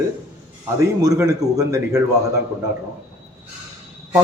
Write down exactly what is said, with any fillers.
அதையும் முருகனுக்கு உகந்த நிகழ்வாக தான் கொண்டாடுறோம்.